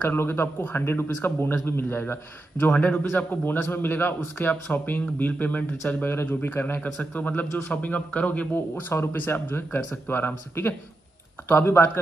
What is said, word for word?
कर लोगे तो आपको हंड्रेड रुपीज़ का बोनस भी मिल जाएगा। जो हंड्रेड रुपीज़ आपको बोनस में मिलेगा उसके आप शॉपिंग, बिल पेमेंट, रिचार्ज वगैरह जो भी करना है कर सकते हो। मतलब जो शॉपिंग आप करोगे वो सौ रुपये से आप जो है कर सकते हो आराम से, ठीक है। तो अभी बात कर